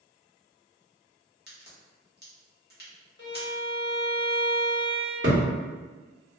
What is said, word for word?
(no speech)